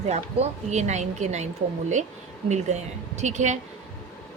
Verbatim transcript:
से आपको ये नाइन के नाइन फॉर्मूले मिल गए हैं। ठीक है,